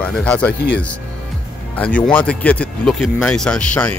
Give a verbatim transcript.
and it has a haze, and you want to get it looking nice and shiny.